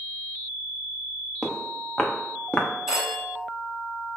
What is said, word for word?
(no speech)